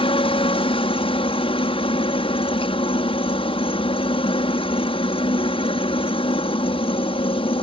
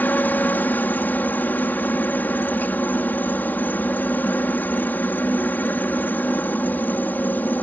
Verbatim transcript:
(no speech)